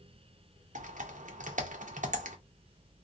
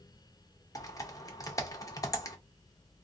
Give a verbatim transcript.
(no speech)